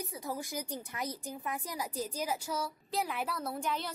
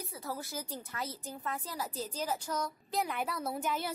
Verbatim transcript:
与此同时，警察已经发现了姐姐的车，便来到农家院